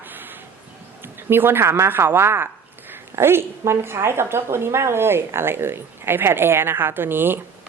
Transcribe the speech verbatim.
มีคนถามมาค่ะว่าเอ้ยมันคล้ายกับเจ้าตัวนี้มากเลยอะไรเอ่ย iPad Air นะคะตัวนี้